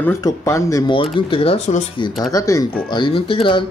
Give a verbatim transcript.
Nuestro pan de molde integral son los siguientes. Acá tengo harina integral,